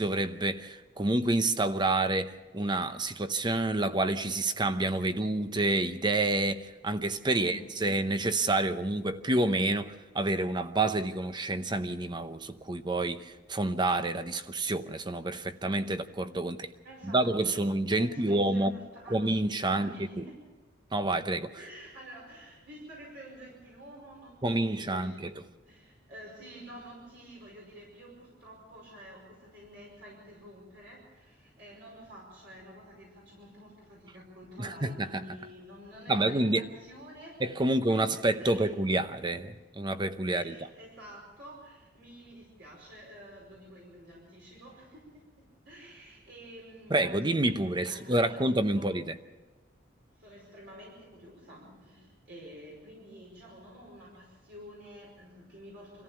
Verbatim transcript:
dovrebbe comunque instaurare una situazione nella quale ci si scambiano vedute, idee, anche esperienze, è necessario comunque più o meno avere una base di conoscenza minima su cui poi fondare la discussione. Sono perfettamente d'accordo con te. Dato che sono un gentiluomo, comincia anche tu. No, vai, prego. Visto che sei un gentiluomo, non Comincia anche tu. Eh, sì, no, non ti voglio dire, io purtroppo cioè, ho questa tendenza a interrompere e non lo faccio, è una cosa che faccio molto molta fatica a controllare, quindi non, non è Vabbè, quindi un'educazione, è comunque un aspetto peculiare, una peculiarità. esatto, mi, mi dispiace, eh, lo dico in, in anticipo. E, Prego, dimmi pure, s- raccontami un po' di te. sono estremamente curiosa e quindi diciamo non ho una passione eh, che mi porto